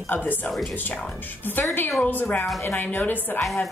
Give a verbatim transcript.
of the celery juice challenge. The third day rolls around and I notice that I have